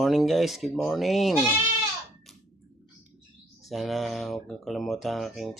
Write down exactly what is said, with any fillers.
Morning guys, good morning. Sana huwag niyo kalimutan ang aking